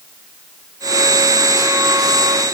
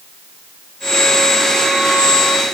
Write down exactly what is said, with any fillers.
(no speech)